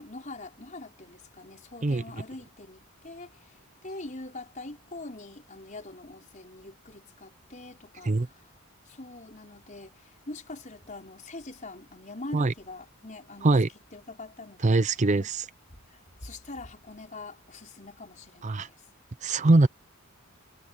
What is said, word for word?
野原野原っていうんですかね、草原を歩いてみて、で夕方以降にあの宿の温泉にゆっくり浸かってとか、そうなのでもしかするとあの誠司さんあの山はい。歩きがねあの好はい。きって伺ったので、大好きです。そしたら箱根がおすすめかもしれないあ、です。そうなん